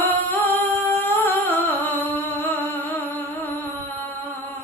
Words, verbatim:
(no speech)